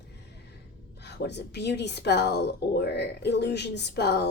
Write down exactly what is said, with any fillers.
what is it, beauty spell or illusion spell